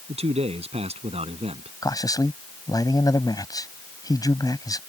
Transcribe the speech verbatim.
The two days passed without event. Cautiously, lighting another match, he drew back his